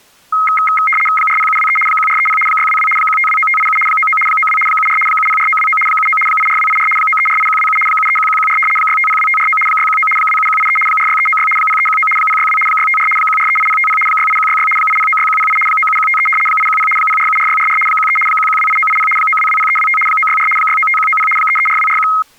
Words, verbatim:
(no speech)